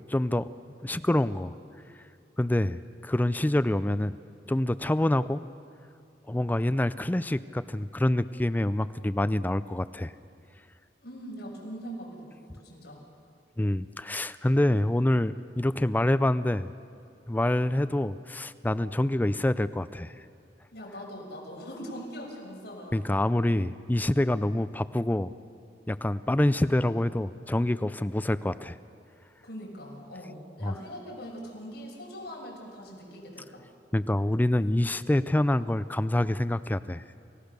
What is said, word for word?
좀 더 시끄러운 거. 근데 그런 시절이 오면은 좀 더 차분하고 어, 뭔가 옛날 클래식 같은 그런 느낌의 음악들이 많이 나올 것 같아. 음, 야, 좋은 생각이다, 그것도 진짜. 음. 근데 오늘 이렇게 말해봤는데 말해도 나는 전기가 있어야 될 것 같아. 야, 나도, 나도. 전기 없이 못 살아. 그러니까 아무리 이 시대가 너무 바쁘고 약간 빠른 시대라고 해도 전기가 없으면 못 살 것 같아. 그니까, 어. 야, 어. 생각해보니까 전기의 소중함을 좀 다시 느끼게 된다. 그러니까 우리는 이 시대에 태어난 걸 감사하게 생각해야 돼.